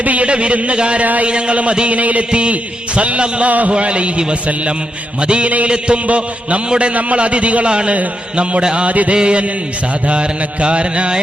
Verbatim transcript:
നബിയുടെ വിരുന്നുകാരായി ഞങ്ങൾ മദീനയിലെത്തി സല്ലല്ലാഹു അലൈഹി വസല്ലം. മദീനയിലെത്തുമ്പോ നമ്മുടെ നമ്മൾ അതിഥികളാണ്. നമ്മുടെ ആതിഥേയൻ സാധാരണക്കാരനായ